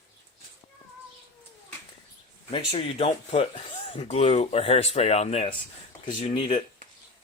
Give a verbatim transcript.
Make sure you don't put glue or hairspray on this, because you need it